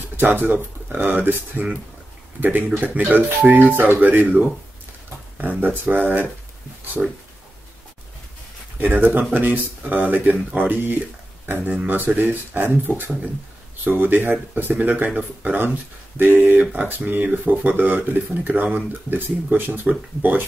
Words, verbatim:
chances of uh, this thing getting into technical fields are very low, and that's why, sorry, in other companies uh, like in Audi and in Mercedes and in Volkswagen, so they had a similar kind of rounds. They asked me before for the telephonic round the same questions what Bosch